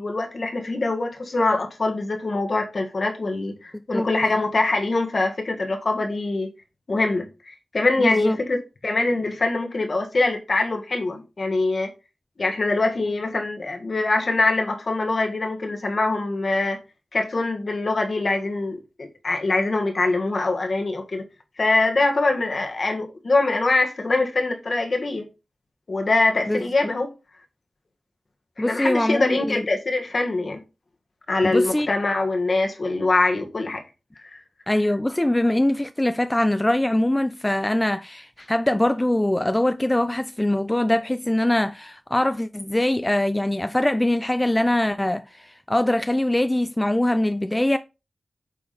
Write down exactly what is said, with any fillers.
والوقت اللي إحنا فيه دوّة خصوصًا على الأطفال بالذات وموضوع التليفونات وال وإن كل بالضبط. حاجة متاحة ليهم، ففكرة الرقابة دي مهمة. كمان يعني بالضبط. فكرة كمان إن الفن ممكن يبقى وسيلة للتعلُّم حلوة، يعني يعني إحنا دلوقتي مثلًا ب عشان نعلِّم أطفالنا لغة جديدة ممكن نسمّعهم كرتون باللغة دي اللي عايزين اللي عايزينهم يتعلّموها أو أغاني أو كده، فده يعتبر من أ نوع من أنواع استخدام الفن بطريقة إيجابية، وده تأثير إيجابي بالضبط. أهو. إحنا ما بُصّي، هو حدّش يقدر ينكر عمومًا تأثير الفن يعني على بُصّي المجتمع والناس والوعي وكل حاجة. أيوه، بُصّي بما إن في اختلافات عن الرأي عمومًا، فأنا هابدأ برضه أدوّر كده وأبحث في الموضوع ده، بحيث إن أنا أعرف إزاي آآ يعني أفرّق بين الحاجة اللي أنا أقدر أخلّي ولادي يسمعوها من البداية